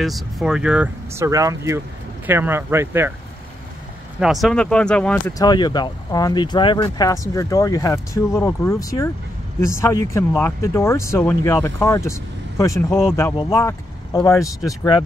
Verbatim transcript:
is for your surround view camera right there. Now, some of the buttons I wanted to tell you about. On the driver and passenger door, you have two little grooves here. This is how you can lock the doors. So when you get out of the car, just push and hold, that will lock. Otherwise, just grab